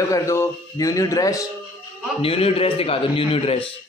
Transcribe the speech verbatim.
कर दो new new dress new new dress दिखा दो न्यू न्यू ड्रेस